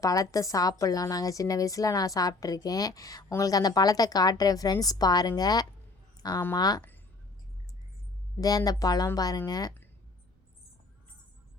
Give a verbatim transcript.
பழத்தை சாப்பிட்லாம். நாங்கள் சின்ன வயசில் நான் சாப்பிட்ருக்கேன். உங்களுக்கு அந்த பழத்தை காட்டுறேன் ஃப்ரெண்ட்ஸ், பாருங்கள். ஆமாம், இதே அந்த பழம் பாருங்கள்.